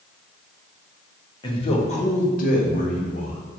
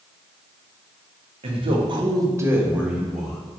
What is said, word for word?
and feel cool dead where you are.